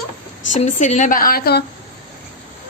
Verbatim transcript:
Şimdi Selin'e ben arkama